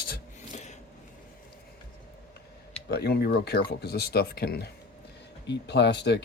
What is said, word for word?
But you want to be real careful because this stuff can eat plastic.